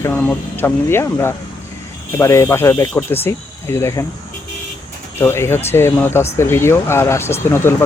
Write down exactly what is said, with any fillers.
সামনে দিয়ে আমরা এবারে বাসায় ব্যাক করতেছি। এই যে দেখেন, তো এই হচ্ছে মূলত আজকের ভিডিও। আর আস্তে আস্তে নতুন